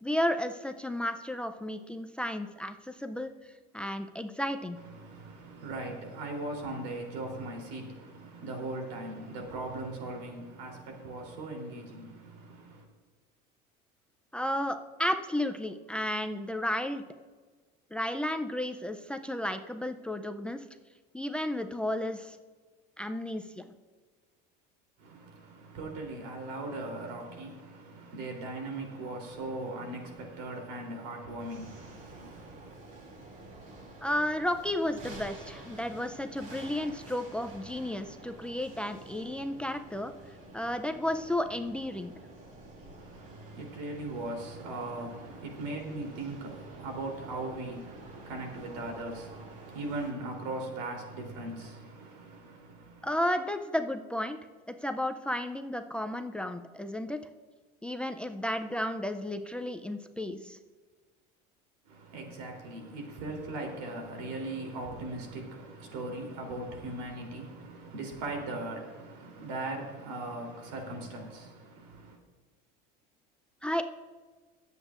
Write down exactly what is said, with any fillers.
Weir is such a master of making science accessible and exciting. Right, I was on the edge of my seat the whole time. The problem solving aspect was so engaging. Uh, absolutely. And the Ryle, Ryland Grace is such a likable protagonist, even with all his amnesia. Totally, I loved uh, Rocky. Their dynamic was so unexpected and heartwarming. Uh, Rocky was the best. That was such a brilliant stroke of genius to create an alien character uh, that was so endearing. It really was. Uh, it made me think about how we connect with others, even across vast difference. Uh, that's the good point. It's about finding the common ground, isn't it? Even if that ground is literally in space. Exactly. It felt like a really optimistic story about humanity, despite the dire uh, circumstance. I